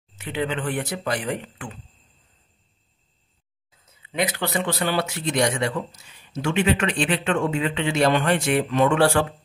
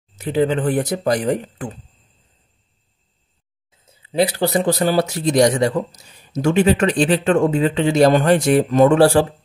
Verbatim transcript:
থিটার ভ্যালু হয়ে যাচ্ছে pi by two. Next question, question number three কি দেওয়া আছে দেখো, দুটি ভেক্টর এ ভেক্টর ও বি ভেক্টর যদি এমন হয় যে মডুলাস অফ